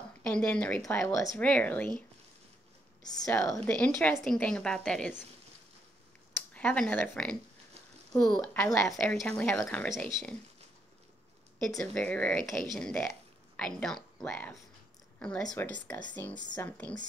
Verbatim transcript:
And then the reply was, rarely. So the interesting thing about that is, I have another friend who I laugh every time we have a conversation. It's a very rare occasion that I don't laugh, unless we're discussing something